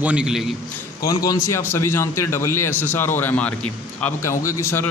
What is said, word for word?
वो निकलेगी। कौन कौन सी आप सभी जानते हैं, double A, S S R और एम आर की। आप कहोगे कि सर